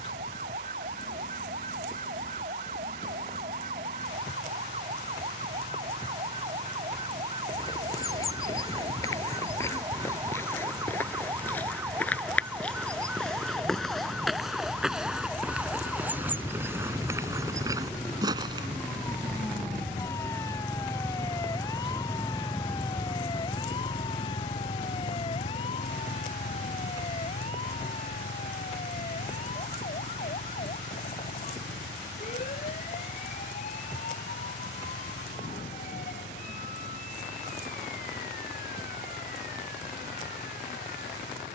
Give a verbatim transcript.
(no speech)